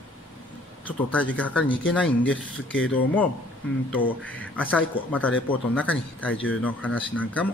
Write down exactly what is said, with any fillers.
ちょっと体重計測りに行けないんですけども、うんと、朝以降、またレポートの中に体重の話なんかも